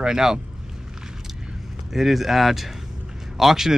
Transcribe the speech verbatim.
right now. It is at auction